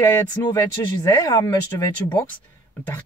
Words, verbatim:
der jetzt nur welche Giselle haben möchte, welche Box. Und dachte